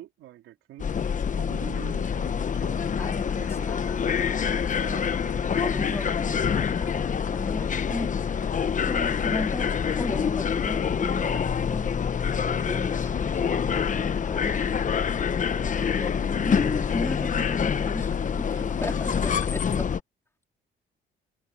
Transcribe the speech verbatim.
Ladies and gentlemen, please be considerate. Hold your backpack carefully to the middle of the car. The time is four thirty. Thank you for riding with M T A New York Transit.